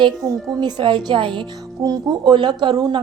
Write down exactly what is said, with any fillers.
ते कुंकू मिसळायचे आहे. कुंकू ओलं करू नका.